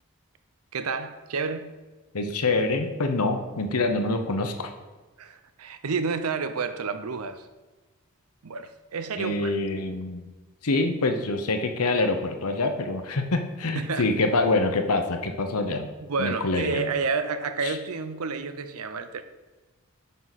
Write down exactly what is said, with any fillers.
¿Qué tal? Chévere. Es chévere. Pues no, mentira, no me lo conozco. Es decir, ¿dónde está el aeropuerto? Las Brujas. Bueno, ese aeropuerto. Eh, sí, pues yo sé que queda el aeropuerto allá, pero sí, ¿qué pa- bueno, ¿qué pasa? ¿Qué pasó allá en el Bueno, eh, colegio? allá, a- acá yo estoy en un colegio que se llama el Ter.